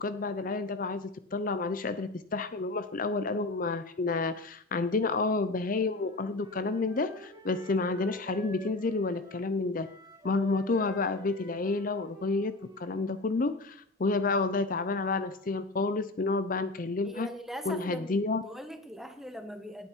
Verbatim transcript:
جت بعد العيل ده بقى عايزة تتطلع، ما عادش قادرة تستحمل. هما في الأول قالوا ما احنا عندنا اه بهايم وأرض وكلام من ده، بس ما عندناش حريم بتنزل ولا الكلام من ده. مرمطوها بقى في بيت العيلة والغيط والكلام ده كله. وهي بقى والله تعبانة بقى نفسيا خالص، بنقعد بقى نكلمها يعني للأسف، ونهديها. بقول لك الأهل لما بيقدموا